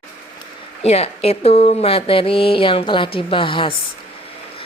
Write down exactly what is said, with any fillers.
Ya, itu materi yang telah dibahas.